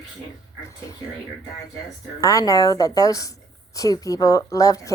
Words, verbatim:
can't articulate or digest. Or I know that those two people love to